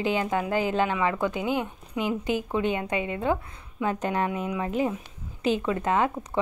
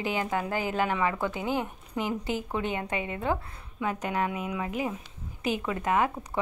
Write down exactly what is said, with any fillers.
ಕುಡಿ ಅಂತ ಅಂದೆ. ಇಲ್ಲ ನಾನು ಮಾಡ್ಕೋತೀನಿ, ನೀನು ಟೀ ಕುಡಿ ಅಂತ ಹೇಳಿದರು. ಮತ್ತು ನಾನು ಏನು ಮಾಡಲಿ, ಟೀ ಕುಡಿತಾ ಕುತ್ಕೊ